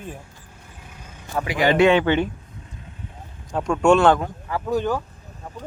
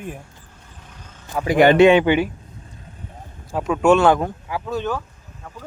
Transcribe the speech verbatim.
આપણી ગાડી અહીં પડી, આપણું ટોલ નાખું આપણું જો આપણું